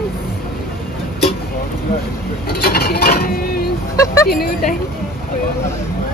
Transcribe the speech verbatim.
Cheers! Cheers!